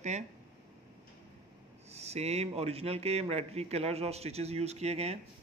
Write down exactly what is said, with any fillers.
हैं। Same original के embroidery colours और स्टिचेस यूज़ किए गए हैं।